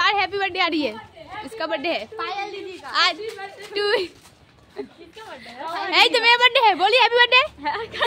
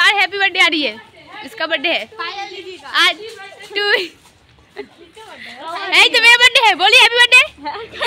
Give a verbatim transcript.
और happy birthday आ रही है, इसका बर्थडे है आज टू है तो मेरा बर्थडे है, बोलिए हैप्पी बर्थडे।